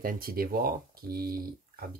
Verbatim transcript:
Tenchi Devo qui habite